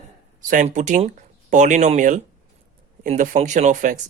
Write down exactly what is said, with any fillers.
So I'm putting polynomial in the function of x.